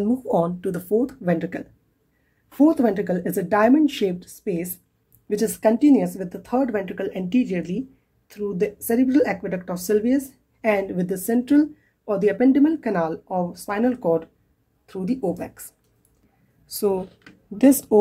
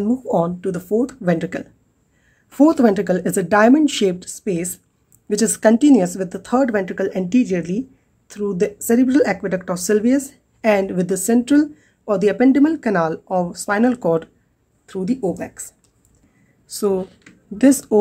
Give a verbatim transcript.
Move on to the fourth ventricle. Fourth ventricle is a diamond-shaped space which is continuous with the third ventricle anteriorly through the cerebral aqueduct of Sylvius and with the central or the ependymal canal of spinal cord through the opex. So this